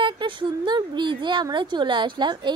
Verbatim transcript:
একটা সুন্দর ব্রিজে আমরা চলে আসলাম।